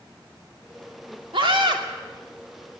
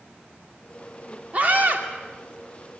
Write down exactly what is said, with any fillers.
(no speech)